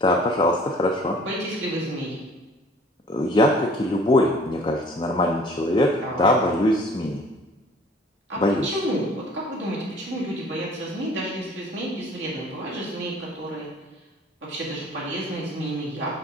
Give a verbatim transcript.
Да, пожалуйста, хорошо. Боитесь ли вы змей? Э, я, как и любой, мне кажется, нормальный человек, да, Так. боюсь змей. А Боюсь. почему? Вот как вы думаете, почему люди боятся змей, даже если змей безвредный? Бывают же змеи, которые вообще даже полезные, змеиный яд